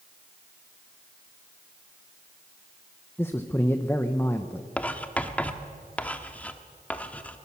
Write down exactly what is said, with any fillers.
This was putting it very mildly.